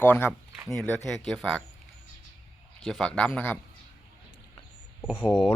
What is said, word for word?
ก่อนครับนี่เหลือแค่เกียร์ฝากเกียร์ฝากดำนะครับโอ้โห